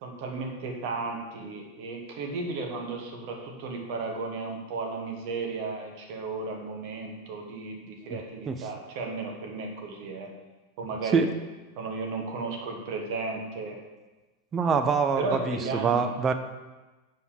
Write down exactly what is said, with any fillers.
Son talmente tanti. È incredibile quando soprattutto li paragoni a un po' alla miseria e c'è ora al momento di di creatività. Cioè almeno per me è così, eh. Poi Sì. magari sono io non conosco il presente. Ma va va Però va è visto, va brillante. va